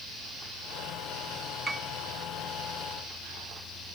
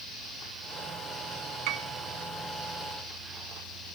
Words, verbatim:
(no speech)